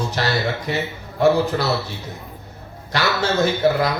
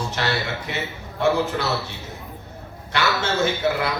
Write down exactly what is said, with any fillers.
पहुंचाएं, रखें और वो चुनाव जीते। काम मैं वही कर रहा हूं।